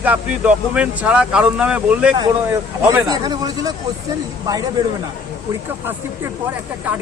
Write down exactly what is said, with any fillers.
আপনি ডকুমেন্ট ছাড়া কারোর নামে বললে কোনো হবে না। এখানে বলেছিল কোশ্চেন বাইরে বেরোবে না, পরীক্ষা ফার্স্ট শিফটের পর একটা